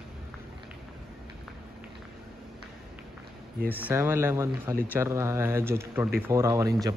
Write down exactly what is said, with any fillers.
ये seven eleven खाली चल रहा है जो ट्वेंटी फोर आवर इन